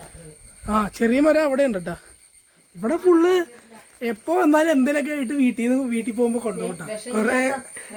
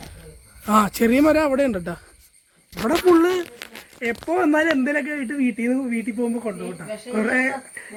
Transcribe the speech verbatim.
ആ ചെറിയ മരം അവിടെ ഉണ്ട് കേട്ടോ. ഇവിടെ ഫുള്ള് എപ്പോ വന്നാലും എന്തെങ്കിലുമൊക്കെ ആയിട്ട് വീട്ടിൽ നിന്ന് വീട്ടിൽ പോകുമ്പോ കൊണ്ടുപോകട്ടോ. കൊറേ